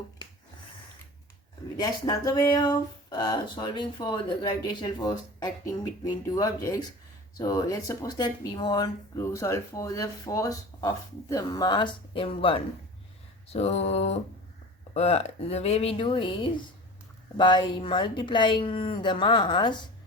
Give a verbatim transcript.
That's another way of uh, solving for the gravitational force acting between two objects. So let's suppose that we want to solve for the force of the mass m one. So uh, the way we do is by multiplying the mass